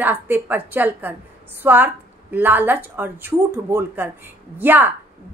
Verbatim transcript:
रास्ते पर चलकर स्वार्थ, लालच और झूठ बोलकर या